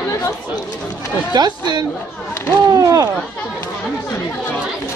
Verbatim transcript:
What's Dustin? Oh.